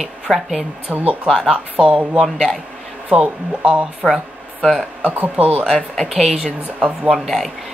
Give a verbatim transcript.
prepping to look like that for one day, for or for a, for a couple of occasions of one day.